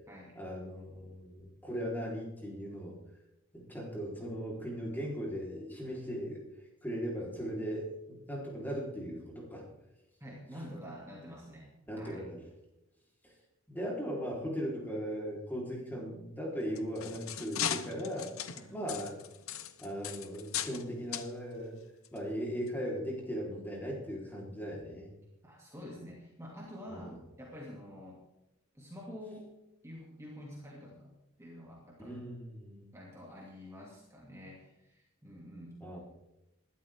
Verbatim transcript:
はい、あのこれは何っていうのをちゃんとその国の言語で示してくれればそれでなんとかなるっていうことか。はい、なんとかなってますね。なんとかなる。はい、であとはまあホテルとか交通機関だと英語を話してくれるから、まあ、あの基本的な、まあ、英会話ができてれば問題ないっていう感じだよね。あ、そうですね。まあ、あとは、うん。やっぱりその、スマホを有有効に使えるかどうかっていうのが、やっうぱ、ん。割とありますかね。うんうん。あ